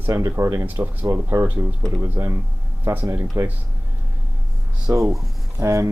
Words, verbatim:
sound recording and stuff because of all the power tools, but it was um fascinating place. So um